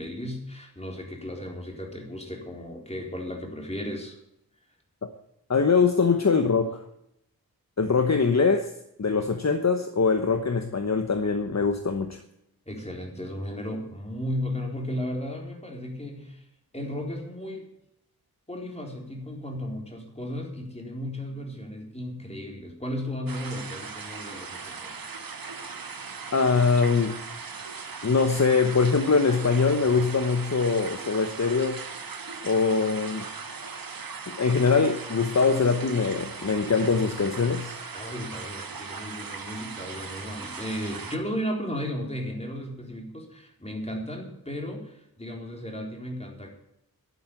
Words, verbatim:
playlist. No sé qué clase de música te guste, como qué, cuál es la que prefieres. A mí me gusta mucho el rock. El rock en inglés de los ochentas o el rock en español también me gusta mucho. Excelente, es un género muy bacano porque la verdad me parece que el rock es muy polifacético en cuanto a muchas cosas y tiene muchas versiones increíbles. ¿Cuál es tu banda favorita así como de los ochentas? Am, no sé, por ejemplo en español me gusta mucho Soda Stereo o en general Gustavo Cerati me, me encantan sus canciones. Oh, Gustavo Cerati tiene muy buena música, de verdad. Eh, yo no soy una persona, digamos, de géneros específicos, me encantan, pero, digamos, de Cerati me encanta